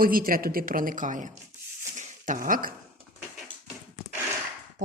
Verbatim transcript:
Повітря туди проникає. Так.